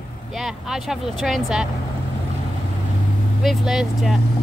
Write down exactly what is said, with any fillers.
Yeah, I travel a train set with LaserJet.